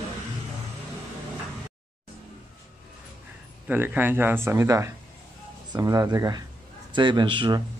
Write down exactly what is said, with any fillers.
这里看一下思密达，思密达这个这一本书。